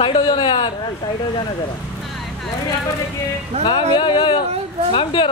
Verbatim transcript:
Side हो जाना यार, साइड हो जाना जरा। मैम या या मैम